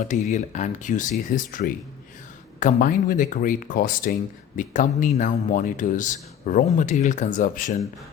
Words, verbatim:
material and Q C history. Combined with accurate costing, the company now monitors raw material consumption,